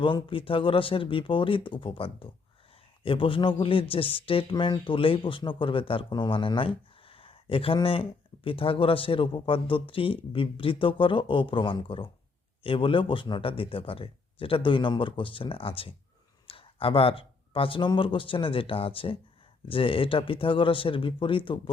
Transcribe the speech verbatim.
এবং পিথাগোরাসের বিপরীত উপপাদ্য। এই প্রশ্নগুলির যে স্টেটমেন্ট তুলেই প্রশ্ন করবে তার কোনো মানে নাই। এখানে পিথাগোরাসের উপপাদ্যটি বিবৃত করো ও প্রমাণ করো এ বলেও প্রশ্নটা দিতে পারে, যেটা দুই নম্বর কোশ্চেনে আছে। আবার পাঁচ নম্বর কোশ্চেনে যেটা আছে যে এটা পিথাগোরাসের বিপরীত